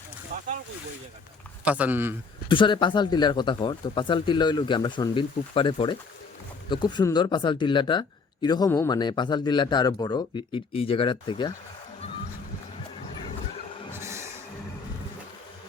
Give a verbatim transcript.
পাঁচাল তুষারে পাঁচাল tiller কথা কর। তো পাঁচাল টিলা হইল কি আমরা সন্ডিল পূব পারে পড়ে। তো খুব সুন্দর পাঁচাল টিলাটা, এরকমও মানে পাঁচাল টিলাটা আরো বড় এই জায়গাটার থেকে।